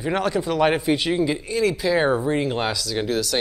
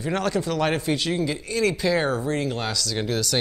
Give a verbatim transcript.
If you're not looking for the lighted feature, you can get any pair of reading glasses that are going to do the same